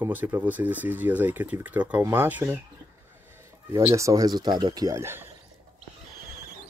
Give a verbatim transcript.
Eu mostrei pra vocês esses dias aí que eu tive que trocar o macho, né? E olha só o resultado aqui, olha.